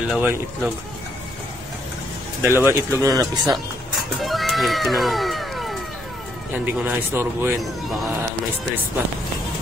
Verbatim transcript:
Dalawang itlog. Dalawang itlog na napisa. Yan, yan, di ko na istorbo yun. Baka may stress pa.